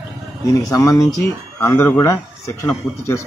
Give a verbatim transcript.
దీనికి సంబంధించి అందరూ కూడా శిక్షణ పూర్తి చేసుకోవాలి.